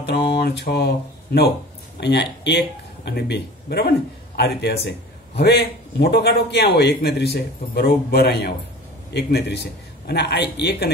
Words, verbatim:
ત્રણ છ નવ અહીંયા એક અને બે બરાબર ને આ રીતે હશે। હવે મોટો કાંટો ક્યાં હોય એક ને ત્રીસે તો બરોબર અહીંયા હોય એક ને ત્રીસે અને આ એક અને